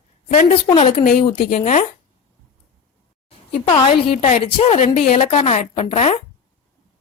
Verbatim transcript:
ரெண்டு ஸ்பூன் அளவுக்கு நெய் ஊற்றிக்கங்க. இப்போ ஆயில் ஹீட் ஆயிடுச்சு. ரெண்டு ஏலக்காய் நான் ஆட் பண்ணுறேன்.